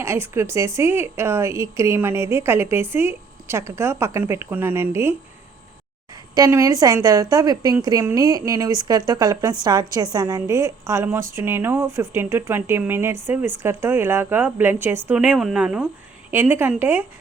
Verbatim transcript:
Ice cubes వేసి ఈ cream అనేది కలిపేసి చక్కగా పక్కన పెట్టుకున్నానండి. టెన్ మినిట్స్ అయిన తర్వాత విప్పింగ్ క్రీమ్ని నేను విస్కర్తో కలపడం స్టార్ట్ చేశానండి. ఆల్మోస్ట్ నేను ఫిఫ్టీన్ టు ట్వంటీ మినిట్స్ విస్కర్తో ఇలాగా బ్లెండ్ చేస్తూనే ఉన్నాను. ఎందుకంటే